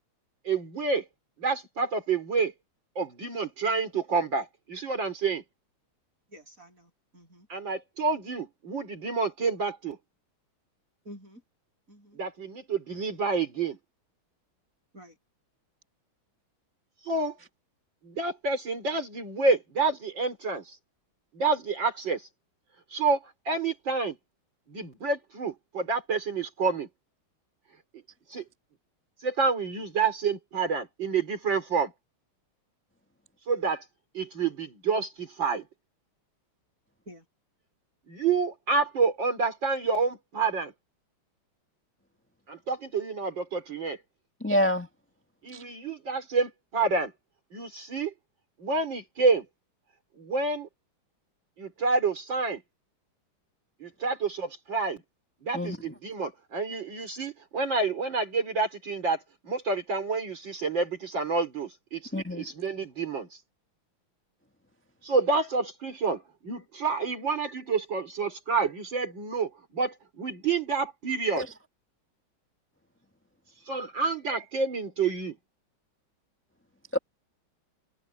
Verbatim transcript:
a way. That's part of a way of demon trying to come back. You see what I'm saying? Yes, I know. Mm-hmm. And I told you who the demon came back to. Mm-hmm. Mm-hmm. That we need to deliver again. Right. So that person, that's the way, that's the entrance, that's the access. So anytime the breakthrough for that person is coming, Satan will use that same pattern in a different form so that it will be justified. Yeah. You have to understand your own pattern. I'm talking to you now, Doctor Trinette. Yeah. If we use that same pattern, you see, when he came, when you try to sign, you try to subscribe, that mm-hmm. is the demon. And you, you see, when I when I gave you that teaching that most of the time when you see celebrities and all those, it's mm-hmm. it's mainly demons. So that subscription, you try, he wanted you to subscribe. You said no. But within that period, some anger came into you.